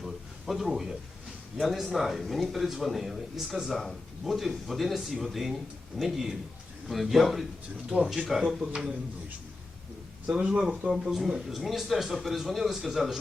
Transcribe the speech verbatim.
По-друге, я не знаю, мені передзвонили і сказали бути в одинадцятій годині в неділю. Я при... Хто? Чекаю. Хто подзвонив? Це важливо, хто вам подзвонив? З міністерства передзвонили і сказали, що